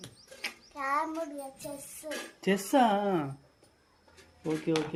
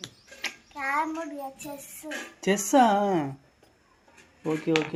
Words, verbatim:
chess చెస్సా okay okay